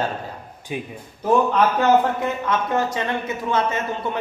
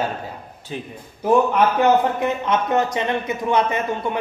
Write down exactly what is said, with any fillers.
रुपया। ठीक है, तो आपके ऑफर के आपके चैनल के थ्रू आते हैं तो उनको मैं